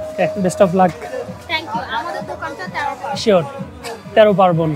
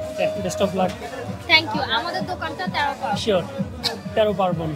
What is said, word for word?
Best of luck. Thank you. আমাদের দোকানটা তেরো পার্বণ। শিওর তেরো পার্বণ।